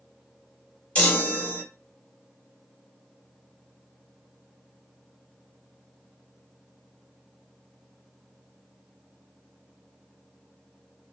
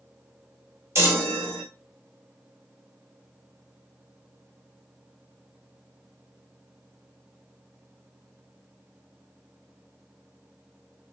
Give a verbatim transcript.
(no speech)